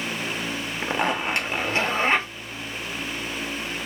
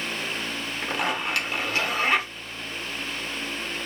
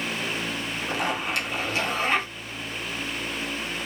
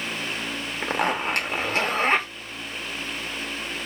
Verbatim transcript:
(no speech)